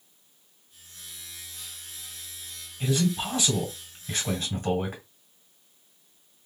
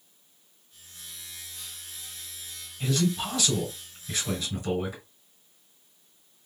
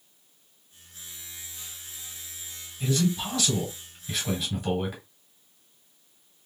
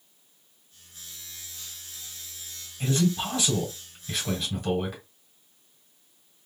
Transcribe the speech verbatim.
"It is impossible!" exclaimed Snowflake.